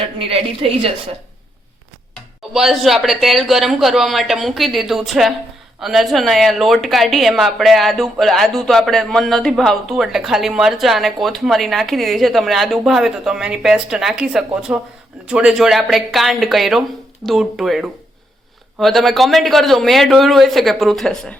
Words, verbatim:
ચટણી ready થઈ જશે. બસ જો આપણે તેલ ગરમ કરવા માટે મૂકી દીધું છે અને છે ને અહીંયા લોટ કાઢી એમાં આપણે આદુ આદુ તો આપણે મન નથી ભાવતું એટલે ખાલી મરચાં અને કોથમરી નાખી દીધી છે. તમને આદુ ભાવે તો તમે એની પેસ્ટ નાખી શકો છો. જોડે જોડે આપણે કાંડ કર્યો દૂધ ટોયડું. હવે તમે કમેન્ટ કરજો મેં ડોયડું હશે કે પૃથે છે.